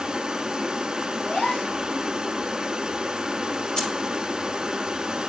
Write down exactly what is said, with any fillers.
(no speech)